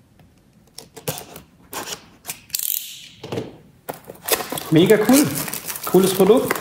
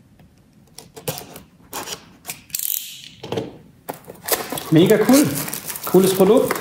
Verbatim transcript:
Mega cool. Cooles Produkt.